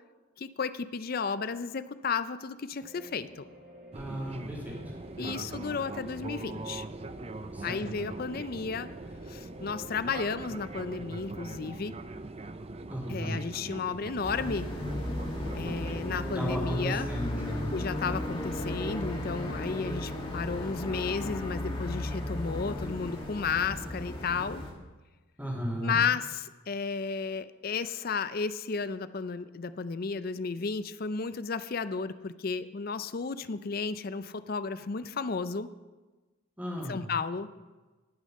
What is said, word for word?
que com a equipe de obras executava tudo que tinha que ser feito. Ah, perfeito. E isso durou até dois mil e vinte. Aí veio a pandemia, nós trabalhamos na pandemia inclusive, eh, a Aham. gente tinha uma obra enorme, eh, na Estava pandemia, acontecendo, e já né. estava acontecendo, então aí a gente parou uns meses, mas depois a gente retomou, todo mundo com máscara e tal. Aham. Mas, eh, essa esse ano da pandem da pandemia, dois mil e vinte, foi muito desafiador, porque o nosso último cliente era um fotógrafo muito famoso, em São Hã. Paulo.